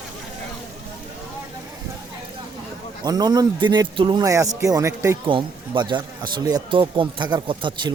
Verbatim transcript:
অন্য অন্য দিনের তুলনায় আজকে অনেকটাই কম বাজার, আসলে এত কম থাকার কথা ছিল।